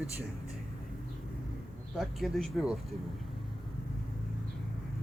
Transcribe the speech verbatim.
wycięty. No tak kiedyś było w tym.